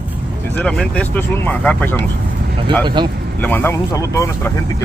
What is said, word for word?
Sinceramente, esto es un manjar, paisanos. Así, paisanos. Le mandamos un saludo a toda nuestra gente que